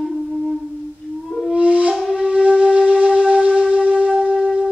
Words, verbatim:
(no speech)